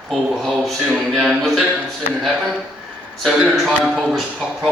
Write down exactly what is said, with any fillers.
pull the whole ceiling down with it. I've seen it happen. So we're going to try and pull this prop